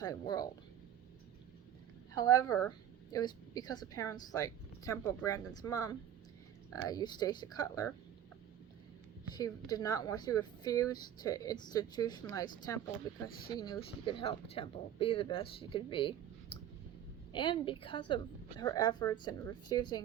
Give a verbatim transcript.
outside world. However, it was because of parents like Temple Grandin's mom, uh, Eustacia Cutler. She did not want, she refused to institutionalize Temple because she knew she could help Temple be the best she could be. And because of her efforts in refusing